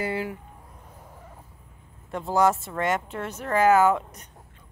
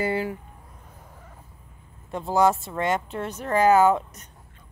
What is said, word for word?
The velociraptors are out.